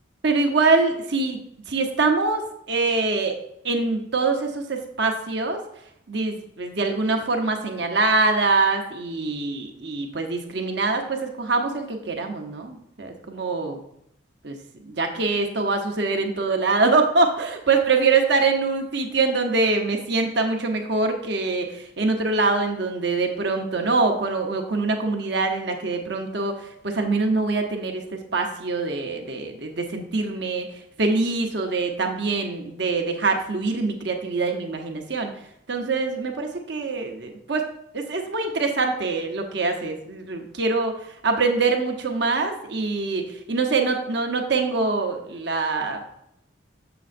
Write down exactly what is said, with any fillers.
Pero igual, si, si estamos eh, en todos esos espacios, dis- pues, de alguna forma señaladas y, y, pues discriminadas, pues escojamos el que queramos, ¿no? O sea, es como, pues ya que esto va a suceder en todo lado, pues prefiero estar en un sitio en donde me sienta mucho mejor que en otro lado en donde de pronto no, o con, o con una comunidad en la que de pronto pues al menos no voy a tener este espacio de, de- de- de sentirme feliz o de también de dejar fluir mi creatividad y mi imaginación. Entonces, me parece que, pues, es, es muy interesante lo que haces. Quiero aprender mucho más y, y no sé, no, no, no tengo la